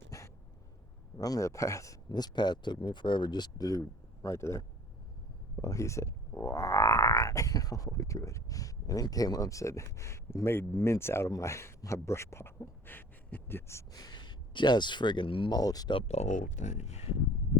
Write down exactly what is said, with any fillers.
run me a path. This path took me forever just to do right to there. Well, he said, all the way through it. And then came up and said, made mince out of my, my brush pile. just, just friggin' mulched up the whole thing.